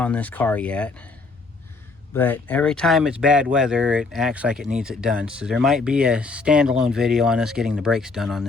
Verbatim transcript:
on this car yet, but every time it's bad weather, it acts like it needs it done. So there might be a standalone video on us getting the brakes done on this.